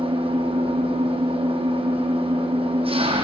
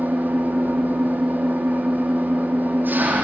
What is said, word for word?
(no speech)